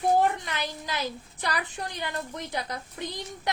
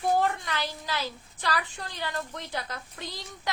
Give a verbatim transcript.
Four nine nine, চারশো নিরানব্বই টাকা। প্রিন্ট